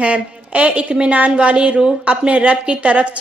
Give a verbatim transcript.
है। ए इत्मीनान वाली रूह, अपने रब की तरफ